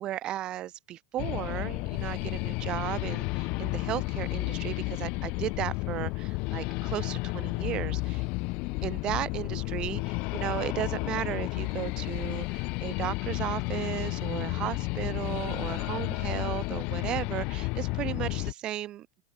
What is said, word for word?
Whereas before, you know, I get a new job in in the healthcare industry because I, I did that for like close to twenty years. In that industry, you know, it doesn't matter if you go to a doctor's office or a hospital or home health or whatever, it's pretty much the same